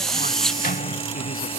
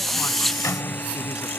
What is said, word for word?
It is a